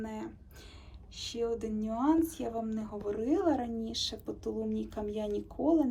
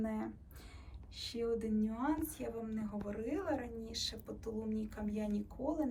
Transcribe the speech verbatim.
Ще один нюанс, я вам не говорила раніше, по тулумній кам'яній коли